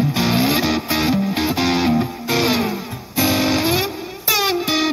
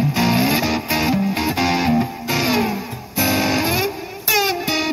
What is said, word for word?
(no speech)